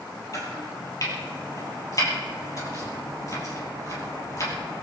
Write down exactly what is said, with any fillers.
(no speech)